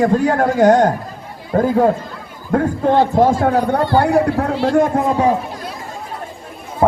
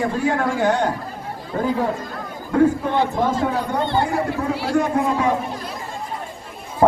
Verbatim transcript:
ஃப்ரீயா நடங்க. Very good. Brisco ஃபாஸ்டா நடந்தா பைலட் போடு மெதுவா போங்கப்பா.